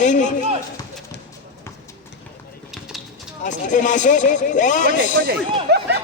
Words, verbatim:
Asli masuk. Wah.